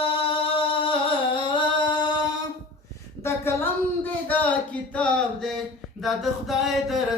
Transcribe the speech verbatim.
دا کلم دے دا کتاب دے دا د خدای در